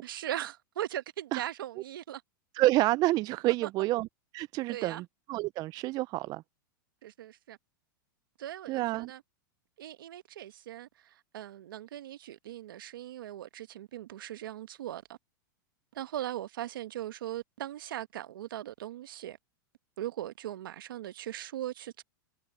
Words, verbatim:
是啊，我就更加容易了。对呀，那你就可以不用就是对呀。等做着等吃就好了。是是是。所以我对啊。就觉得，因因为这些，呃，能跟你举例呢，是因为我之前并不是这样做的。但后来我发现就是说当下感悟到的东西，如果就马上地去说去做